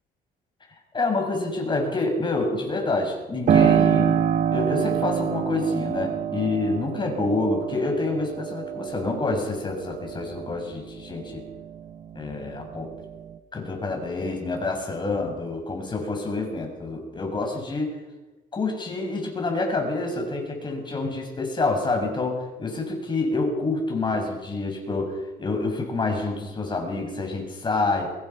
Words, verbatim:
É uma coisa tipo, é porque, meu, de verdade, ninguém. Eu, eu sempre faço alguma coisinha, né? E nunca é bolo, porque eu tenho o mesmo pensamento que você. Eu não gosto de sessenta atenções, eu não gosto de, de gente é, a pô, cantando parabéns, me abraçando, como se eu fosse um evento. Eu gosto de curtir e, tipo, na minha cabeça eu tenho que aquele dia é um dia especial, sabe? Então eu sinto que eu curto mais o dia, tipo, eu, eu, eu fico mais junto dos meus amigos, a gente sai.